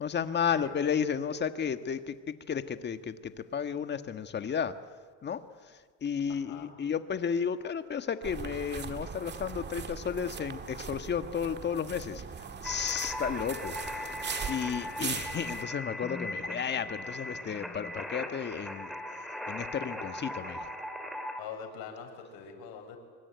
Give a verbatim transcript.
No seas malo, pero le dices, ¿no? O sea, que te, que, que quieres que te, que, que te pague una este, mensualidad, ¿no? Y, y yo pues le digo, claro, pero o sea que me, me voy a estar gastando treinta soles en extorsión todo, todos los meses. Está loco. Y, y, y entonces me acuerdo que me dijo, ya, ya, pero entonces este, para, para quédate en, en este rinconcito, me dijo. ¿A dónde plano? Hasta te dijo dónde.